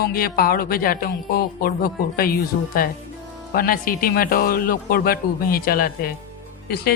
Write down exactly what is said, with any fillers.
होंगे पहाड़ों पे जाते हैं उनको फोर बाय फोर का यूज़ होता है, वरना सिटी में तो लोग फोर बाय टू में ही चलाते हैं। इसलिए